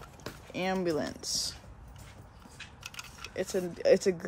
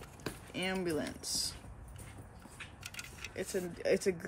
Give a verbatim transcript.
Ambulance. It's a it's a